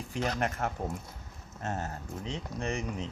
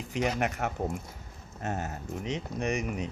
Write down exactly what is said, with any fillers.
เฟียสนะครับผมอ่าดูนิดนึงนี่